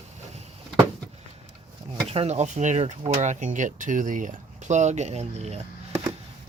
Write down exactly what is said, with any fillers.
I'm going to turn the alternator to where I can get to the uh, plug and the uh,